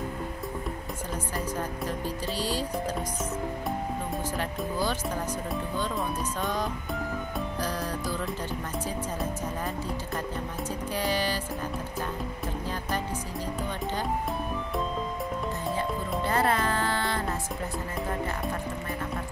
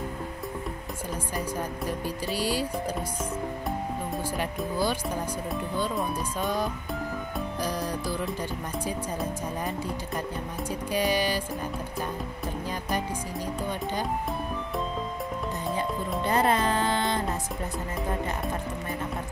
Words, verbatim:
selesai salat Idul Fitri, terus nunggu salat duhur. Setelah salat duhur wong desa e, turun dari masjid, jalan-jalan di dekatnya masjid, guys. Nah, ternyata di sini tuh ada banyak burung dara. Nah, sebelah sana itu ada apartemen apartemen